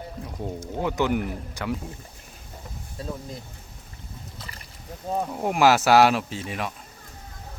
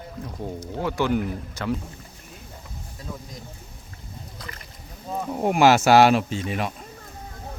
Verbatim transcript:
โอ้โหต้นจำโอ้มาซาเนาะปีนี้เนาะ